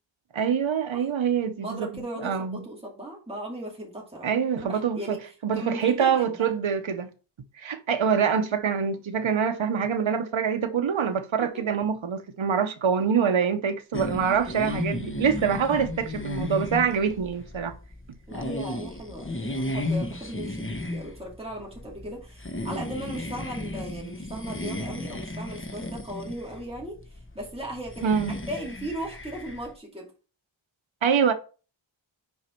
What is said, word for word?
أيوه، أيوه هي دي مضرب كده بالضبط، ويقعدوا آه. يخبطوا قصاد بعض، ما عمري ما فهمتها بصراحة، أيوه يخبطوا ف يعني يخبطوا في م الحيطة ممكن وترد وكده. أ والّا أنتِ فاكرة أنتِ فاكرة إن أنا فاهمة حاجة من اللي أنا باتفرج عليه ده كله؟ أنا باتفرج كده يا ماما وخلاص، لكن ما أعرفش قوانين ولا إمتى يكسب ولا ما أعرفش أنا الحاجات دي، لسه باحاول أستكشف الموضوع، بس أنا عجبتني يعني بصراحة. لأ هي هي حلوة، يعني أنا باحب باحب ميسي أوي، اتفرجت لها على ماتشات قبل كده، على قد ما أنا مش فاهمة ال يعني مش فاهمة الرياضة أوي أو مش فاهمة السكواش ده قوانينه أوي يعني، بس لأ هي كانت إمم. عاجباني، في روح كده في الماتش كده. أيوه.